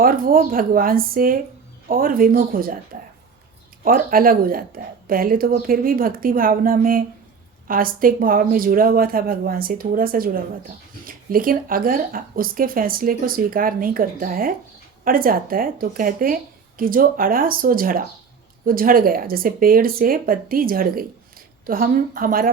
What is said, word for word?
और वो भगवान से और विमुख हो जाता है और अलग हो जाता है। पहले तो वो फिर भी भक्ति भावना में, आस्तिक भाव में जुड़ा हुआ था, भगवान से थोड़ा सा जुड़ा हुआ था, लेकिन अगर उसके फैसले को स्वीकार नहीं करता है, अड़ जाता है, तो कहते हैं कि जो अड़ा सो झड़ा, वो झड़ गया, जैसे पेड़ से पत्ती झड़ गई। तो हम हमारा